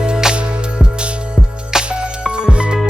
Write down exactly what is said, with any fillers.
(no speech)